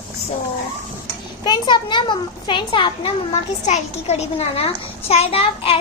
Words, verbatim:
so friends आप ना friends आप ना मम्मा के स्टाइल की कढ़ी बनाना, शायद आप